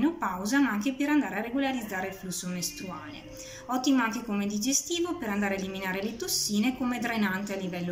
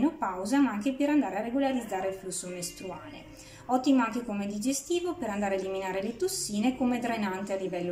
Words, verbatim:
menopausa, ma anche per andare a regolarizzare il flusso mestruale. Ottimo anche come digestivo per andare a eliminare le tossine, come drenante a livello